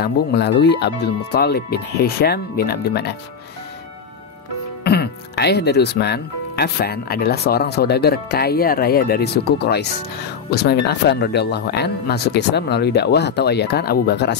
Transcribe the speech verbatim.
sambung melalui Abdul Muthalib bin Hisham bin Abdi Manaf. Ayah dari Utsman, Affan, adalah seorang saudagar kaya raya dari suku Quraisy. Utsman bin Affan radhiyallahu an masuk Islam melalui dakwah atau ajakan Abu Bakar As